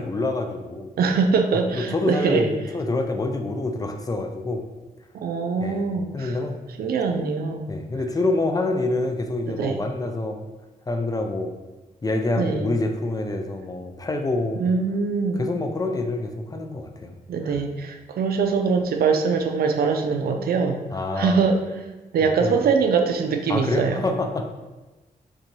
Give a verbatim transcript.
몰라가지고 저도 네. 사실 처음에 들어갈 때 뭔지 모르고 들어갔어가지고 어, 네, 했는데 뭐, 신기하네요. 네, 근데 주로 뭐 하는 일은 계속 이제 네. 뭐 만나서 사람들하고 이야기하고 네. 우리 제품에 대해서 뭐 팔고 음. 계속 뭐 그런 일을 계속 하는 것 같아요. 네네. 그러셔서 그런지 말씀을 정말 잘하시는 것 같아요. 아, 네, 약간 네. 선생님 같으신 느낌이 아, 있어요.